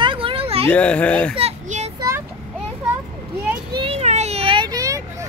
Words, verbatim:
ये है ये सब ये सब ये है ये